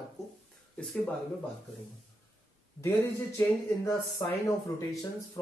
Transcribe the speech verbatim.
आपको इसके बारे में बात करेंगे। There is a change in the sign of rotations